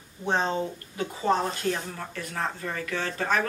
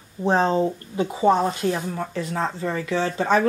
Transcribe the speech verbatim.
well, the quality of them is not very good, but I